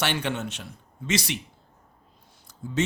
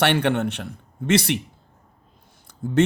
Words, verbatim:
sign convention, B C, B